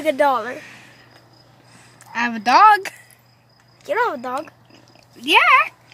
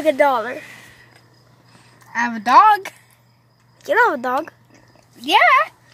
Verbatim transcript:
A dollar. I have a dog. You don't have a dog? Yeah.